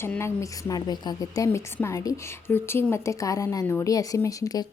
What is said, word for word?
ಚೆನ್ನಾಗಿ ಮಿಕ್ಸ್ ಮಾಡಬೇಕಾಗುತ್ತೆ. ಮಿಕ್ಸ್ ಮಾಡಿ ರುಚಿಗೆ ಮತ್ತು ಖಾರನ ನೋಡಿ ಹಸಿಮೆಣ್ಸಿನ್ಕಾಯಿ